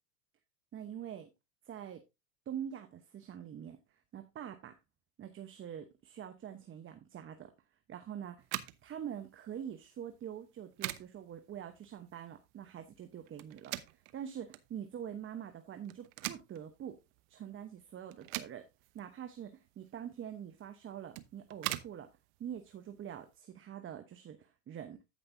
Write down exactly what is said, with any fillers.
那因为在东亚的思想里面，那爸爸那就是需要赚钱养家的，然后呢他们可以说丢就丢，比如说我我要去上班了，那孩子就丢给你了，但是你作为妈妈的话，你就不得不承担起所有的责任，哪怕是你当天你发烧了，你呕吐了，你也求助不了其他的就是人，